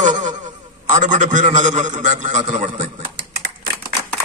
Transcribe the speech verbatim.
ఆడబిడ్డ పేరు నగదు బ్యాంకుల ఖాతాలో పడతాయి.